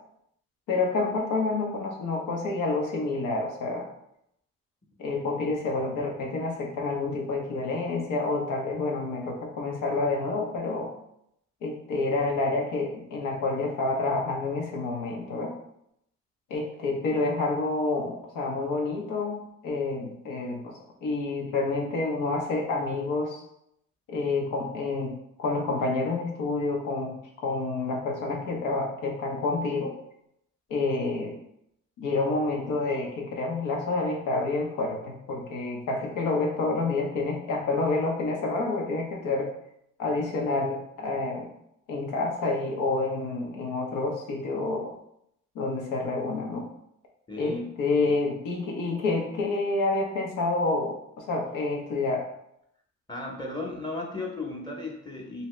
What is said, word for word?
Pero acá en Puerto Ordaz no, cono- no conseguí algo similar, o sea, eh, porque yo decía, bueno, de repente me aceptan algún tipo de equivalencia o tal vez, bueno, me toca comenzarla de nuevo, pero este era el área que, en la cual ya estaba trabajando en ese momento, ¿ves? Este, pero es algo, o sea, muy bonito, eh, eh, o sea, y realmente uno hace amigos eh, con, en- con los compañeros de estudio, con, con las personas que, traba- que están contigo. eh, Llega un momento de que creas lazos de amistad bien fuertes, porque casi que lo ves todos los días, tienes, hasta lo ves los fines de semana, porque tienes que estudiar adicional eh, en casa y, o en, en otro sitio donde se reúnan, ¿no? Sí. Este, ¿y, qué- y qué, qué habías pensado, o sea, en estudiar? Ah, perdón, nada más te iba a preguntar, este, ¿y